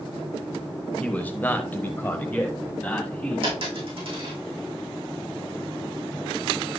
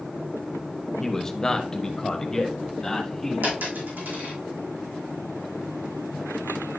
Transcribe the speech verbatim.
He was not to be caught again, not he.